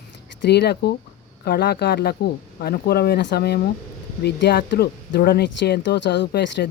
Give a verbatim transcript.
స్త్రీలకు, కళాకారులకు అనుకూలమైన సమయము. విద్యార్థులు దృఢ నిశ్చయంతో చదువుపై శ్రద్ధ